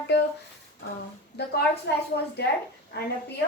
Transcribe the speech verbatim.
uh, the cord slash was dead and appeared